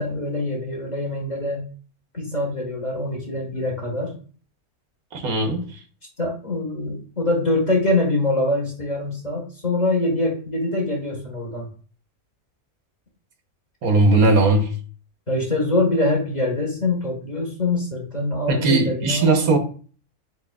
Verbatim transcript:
öğle yemeği, öğle yemeğinde de bir saat veriyorlar on ikiden bire kadar. Hı. İşte o, o da dörtte gene bir mola var işte yarım saat. Sonra yediye, yedide geliyorsun oradan. Oğlum bu ne lan? Ya işte zor, bir de hep bir yerdesin, topluyorsun, sırtın ağrıyor, Peki belin iş nasıl ağrıyor.